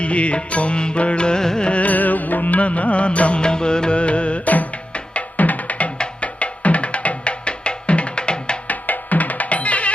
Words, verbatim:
பொம்பள உன்ன நான் நம்பல